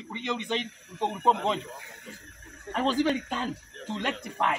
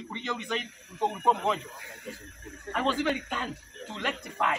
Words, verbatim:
ulikuwa mgonjwa. I was even returned to rectify.